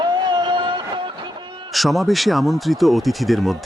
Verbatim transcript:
সমাবেশে আমন্ত্রিত অতিথিদের মধ্যে